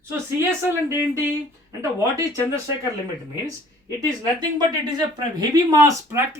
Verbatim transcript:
so CSL అంటే ఏంటి అంటే what is Chandrasekhar limit means it is nothing but it is a heavy mass practical